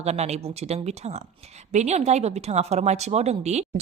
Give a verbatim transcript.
गाननानै बुंथिदों बिथाङा। बेनि अनगायैबो बिथाङा फोरमायथिबावदों दि